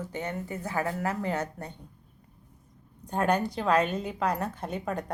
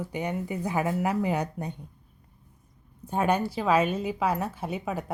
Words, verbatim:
होते आणि ते झाडांना मिळत नाही. झाडांची वाळलेली पानं खाली पडतात.